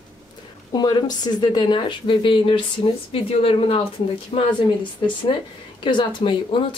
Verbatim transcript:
Umarım siz de dener ve beğenirsiniz. Videolarımın altındaki malzeme listesine göz atmayı unutmayın.